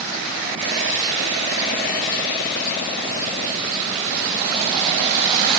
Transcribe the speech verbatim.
(no speech)